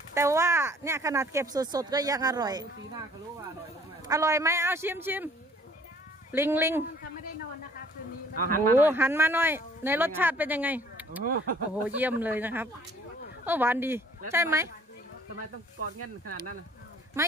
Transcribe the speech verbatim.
แต่ว่าเนี่ยขนาดเก็บสดๆก็ยังอร่อยอร่อยไหมเอาชิมชิมลิงลิงไม่ได้นอนนะคะคืนนี้โอ้โหหันมาหน่อยในรสชาติเป็นยังไงโอ้โหเยี่ยมเลยนะครับโอ้หวานดีใช่ไหมทำไมต้องกอดเงี้ยขนาดนั้นไม่